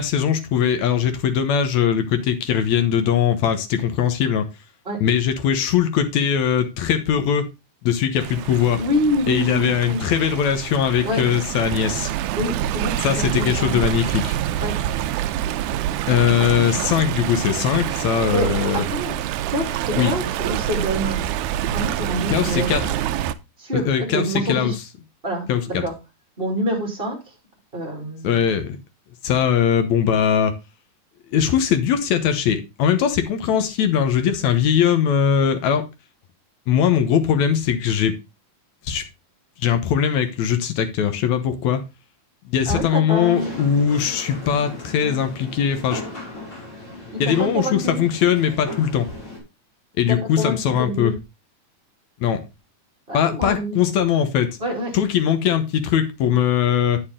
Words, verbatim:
saison, je trouvais, alors j'ai trouvé dommage le côté qu'ils reviennent dedans, enfin c'était compréhensible, hein. Ouais. Mais j'ai trouvé chou le côté euh, très peureux de celui qui a plus de pouvoir. Oui. Et il avait une très belle relation avec ouais. euh, sa nièce. Oui. Ça c'était quelque chose de magnifique. Ouais. Euh, cinq du coup c'est cinq, ça... Euh... Oui. Klaus c'est quatre. Euh, Klaus c'est Klaus. Voilà, Klaus quatre. Bon, numéro cinq... Euh... Ouais, ça, euh, bon bah... Et je trouve que c'est dur de s'y attacher. En même temps, c'est compréhensible, hein. Je veux dire, c'est un vieil homme... Euh... Alors, moi, mon gros problème, c'est que j'ai... J'ai un problème avec le jeu de cet acteur. Je sais pas pourquoi. Il y a ah, certains moments où je suis pas très impliqué. Enfin, je... il y a des moments où je trouve que ça fonctionne, mais pas tout le temps. Et du coup, ça me sort un peu. Non. Pas, pas constamment, en fait. Ouais, ouais. Je trouve qu'il manquait un petit truc pour me...